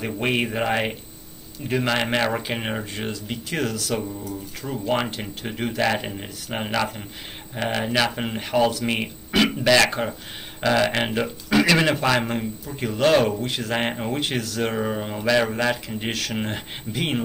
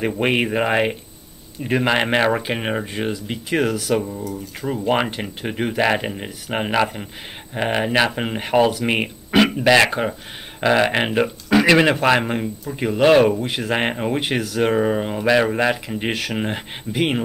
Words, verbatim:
the way that I do my American are just because of true wanting to do that, and it's not nothing uh, nothing holds me back, or, uh, and uh, even if I'm pretty low, which is uh, which is uh, very bad condition, being